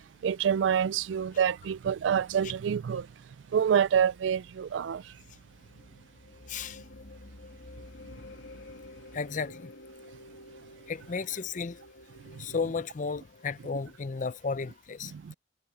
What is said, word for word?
It reminds you that people are generally good, no matter where you are. Exactly. It makes you feel so much more at home in the foreign place.